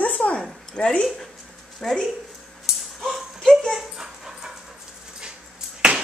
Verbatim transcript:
This one. Ready? Ready?